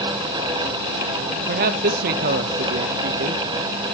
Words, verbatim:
Perhaps this may tell us the great creature.